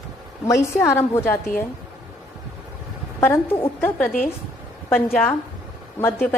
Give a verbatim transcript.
मई से आरंभ हो जाती है, परंतु उत्तर प्रदेश, पंजाब, मध्य